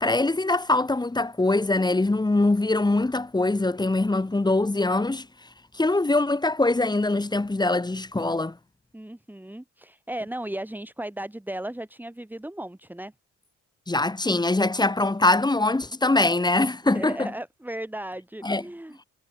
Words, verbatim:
Para eles ainda falta muita coisa, né? Eles não, não viram muita coisa. Eu tenho uma irmã com doze anos que não viu muita coisa ainda nos tempos dela de escola. Uhum. É, não, e a gente com a idade dela já tinha vivido um monte, né? Já tinha, já tinha aprontado um monte também, né? É verdade.